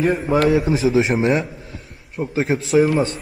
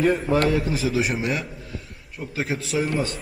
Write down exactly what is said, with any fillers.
Bayağı yakın işte döşemeye. Çok da kötü sayılmaz.